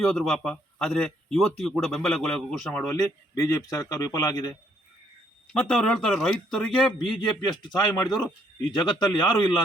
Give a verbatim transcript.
ಹೋದ್ರು ಪಾಪ. ಆದರೆ ಇವತ್ತಿಗೂ ಕೂಡ ಬೆಂಬಲ ಘೋಷಣೆ ಮಾಡುವಲ್ಲಿ ಬಿಜೆಪಿ ಸರ್ಕಾರ ವಿಫಲ ಆಗಿದೆ. ಮತ್ತು ಅವ್ರು ಹೇಳ್ತಾರೆ, ರೈತರಿಗೆ ಬಿಜೆಪಿ ಅಷ್ಟು ಸಹಾಯ ಮಾಡಿದವರು ಈ ಜಗತ್ತಲ್ಲಿ ಯಾರೂ ಇಲ್ಲ.